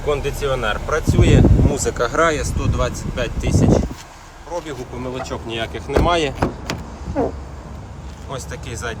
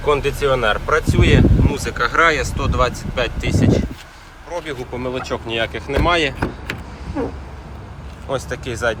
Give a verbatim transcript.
Кондиціонер працює, музика грає, сто двадцять п'ять тисяч пробігу, помилочок ніяких немає. Ось такий задній